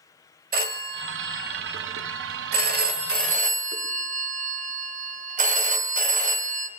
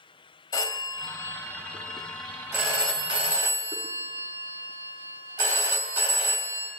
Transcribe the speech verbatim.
(no speech)